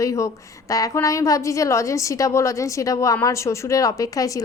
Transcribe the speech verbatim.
হোক। তা এখন আমি ভাবছি যে লজেন্স ছিটাবো লজেন্স ছিটাবো আমার শ্বশুরের অপেক্ষায় ছিল